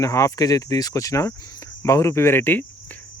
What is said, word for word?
Half KG అయితే తీసుకొచ్చిన బహురూపి variety.